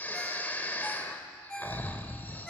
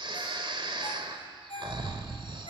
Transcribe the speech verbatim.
(no speech)